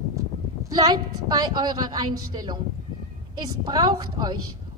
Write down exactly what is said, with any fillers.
Bleibt bei eurer Einstellung. Es braucht euch.